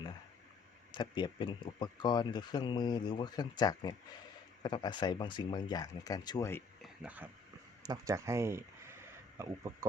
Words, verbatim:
นะถ้าเปรียบเป็นอุปกรณ์หรือเครื่องมือหรือว่าเครื่องจักรเนี่ยก็ต้องอาศัยบางสิ่งบางอย่างในการช่วยนะครับนอกจากให้อุปก